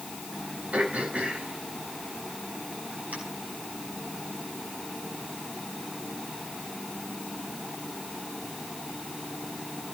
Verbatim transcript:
(no speech)